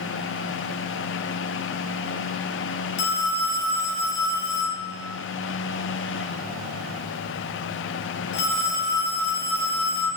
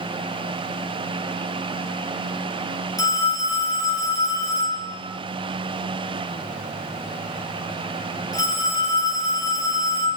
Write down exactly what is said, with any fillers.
(no speech)